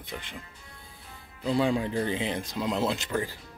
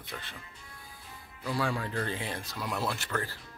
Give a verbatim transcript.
section. Don't mind my dirty hands. I'm on my lunch break.